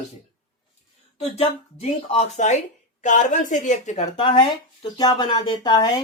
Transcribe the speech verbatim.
तो जब zinc oxide carbon से रिएक्ट करता है तो क्या बना देता है,